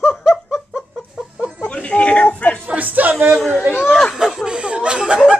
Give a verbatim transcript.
What an airfish! First time I ever ate airfish.